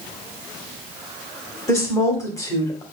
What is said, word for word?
This multitude